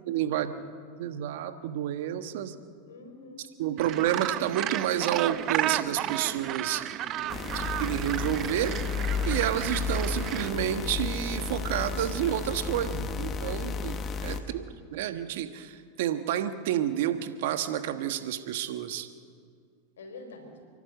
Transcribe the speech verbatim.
Em vários, exato, doenças. O problema é que está muito mais ao alcance das pessoas de resolver e elas estão simplesmente focadas em outras coisas. Então, é triste, né? A gente tentar entender o que passa na cabeça das pessoas.